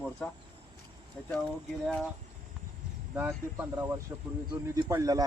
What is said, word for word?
मोर्चा त्याच्यावर गेल्या दहा ते पंधरा वर्षापूर्वी जो निधी पडलेला